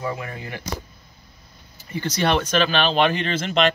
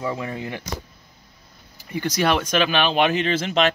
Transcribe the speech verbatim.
our winter unit. You can see how it's set up now. Water heater is in bypass.